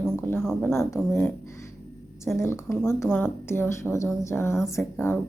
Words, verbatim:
এরকম করলে হবে না, তুমি চ্যানেল খুলবা, তোমার আত্মীয় স্বজন যারা আছে কার